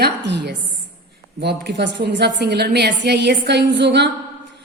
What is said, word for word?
या ES. Verb की first form के साथ सिंगुलर में एस या ईएस का यूज होगा।